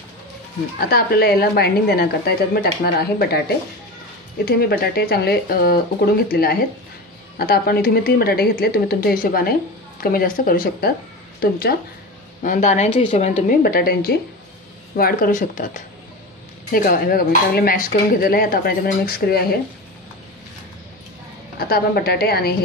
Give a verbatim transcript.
आता आपल्याला याला बाइंडिंग देण्याकरता याच्यात मी टाकणार आहे बटाटे। इथे मी बटाटे चांगले उकडून घेतलेले आहेत। आता आपण इथे मी तीन बटाटे घेतले, तुम्ही तुमच्या हिशोबाने कमी जास्त करू शकता। तुमच्या दाण्यांच्या हिशोबाने तुम्ही बटाट्यांची वाढ करू शकतात। हे का हे बघा मी चांगले मॅश करून घेतलेले आहे। आता आपण याच्यामध्ये मिक्स करूया हे। आता आपण बटाटे आणि